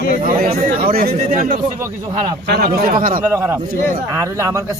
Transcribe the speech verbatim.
আর হইলো আমার কাছে